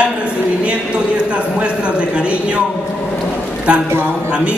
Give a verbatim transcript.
El recibimiento y estas muestras de cariño tanto a, a mí